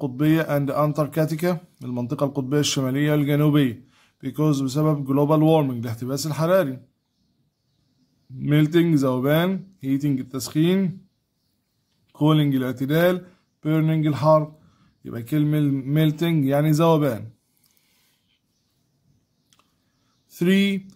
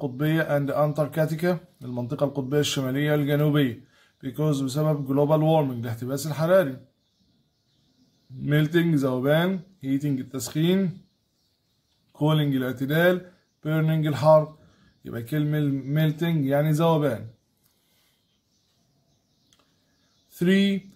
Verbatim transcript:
قطبية and Antarctica المنطقة القطبية الشمالية الجنوبية because بسبب global warming الاحتباس الحراري. melting ذوبان، heating التسخين، cooling الاعتدال، burning الحرق. يبقى كلمة melting يعني ذوبان. three